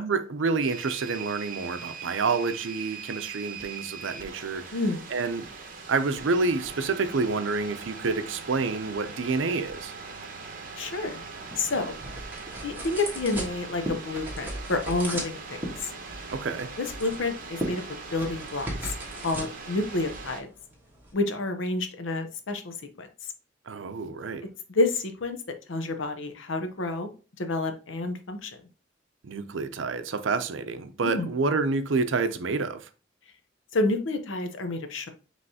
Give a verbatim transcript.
re- really interested in learning more about biology, chemistry, and things of that nature. Mm. And I was really specifically wondering if you could explain what D N A is. Sure. So, th- think of D N A like a blueprint for all living things. Okay. This blueprint is made up of building blocks called nucleotides, which are arranged in a special sequence. Oh, right. It's this sequence that tells your body how to grow, develop, and function. Nucleotides. How fascinating. But Hmm. what are nucleotides made of? So, nucleotides are made of sugar.